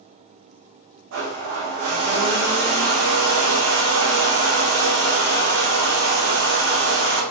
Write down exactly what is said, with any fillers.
(no speech)